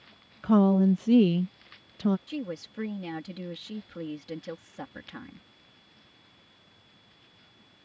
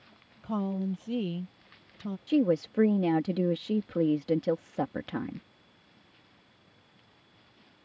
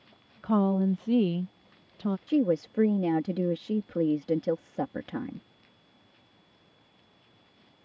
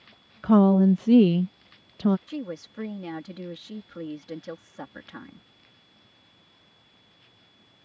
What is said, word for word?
Call and see. Talk. She was free now to do as she pleased until supper time.